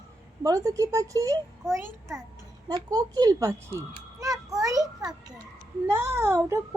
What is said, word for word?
বলো তো কি পাখি? কোকিল পাখি। না কোকিল পাখি। না কোকিল পাখি। না ওটা